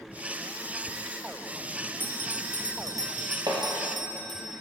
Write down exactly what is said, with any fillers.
(no speech)